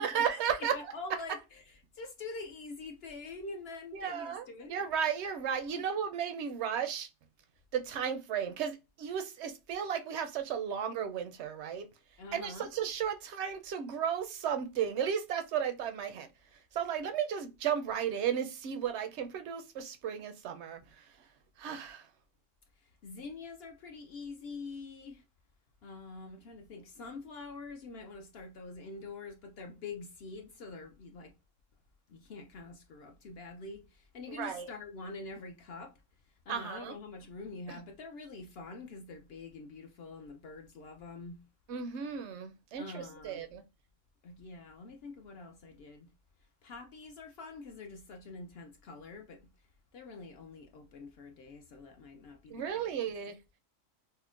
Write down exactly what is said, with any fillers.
you know, like, just do the easy thing and then yeah, get used to it. You're right. You're right. You know what made me rush? The time frame, because you it feel like we have such a longer winter, right? Uh-huh. And it's such a short time to grow something. At least that's what I thought in my head. So I was like, let me just jump right in and see what I can produce for spring and summer. Zinnias are pretty easy. Um, I'm trying to think. Sunflowers, you might want to start those indoors, but they're big seeds, so they're like, you can't kind of screw up too badly. And you can right. just start one in every cup. Um, uh-huh. I don't know how much room you have, but they're really fun because they're big and beautiful, and the birds love them. Mm-hmm. Interesting. Um, yeah, let me think of what else I did. Poppies are fun because they're just such an intense color, but they're really only open for a day, so that might not be the really. Case.